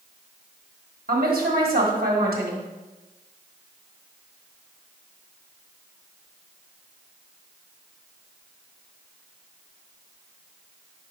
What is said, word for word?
I'll mix for myself if I want any.